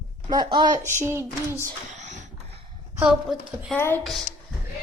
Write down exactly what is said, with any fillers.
My aunt, she needs help with the bags.